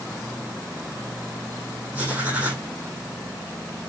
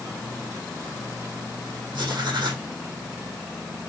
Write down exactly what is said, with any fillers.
(no speech)